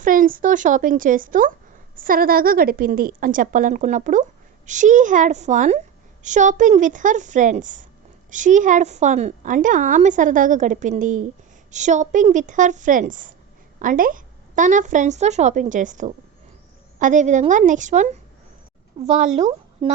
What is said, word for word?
ఫ్రెండ్స్తో షాపింగ్ చేస్తూ సరదాగా గడిపింది అని చెప్పాలనుకున్నప్పుడు she had fun shopping with her friends. She had fun అంటే ఆమె సరదాగా గడిపింది. షాపింగ్ విత్ హర్ ఫ్రెండ్స్ అంటే తన ఫ్రెండ్స్తో షాపింగ్ చేస్తూ. అదేవిధంగా నెక్స్ట్ వన్, వాళ్ళు